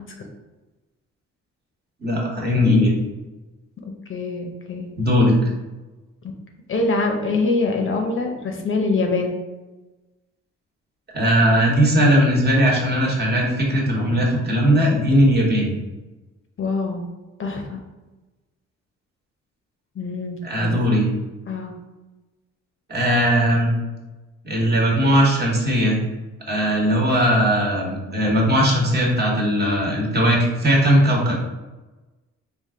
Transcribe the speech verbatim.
لا عيني. اوكي اوكي. دورك. ايه العم... ايه هي العملة الرسمية لليابان؟ آه دي سهلة بالنسبة لي عشان أنا شغال في فكرة العملات والكلام ده، الين الياباني. واو، تحفة. مم. آه دوري. اه. آه المجموعة الشمسية، آه اللي هو آه، المجموعة الشمسية بتاعت ال- الكواكب فيها كام كوكب؟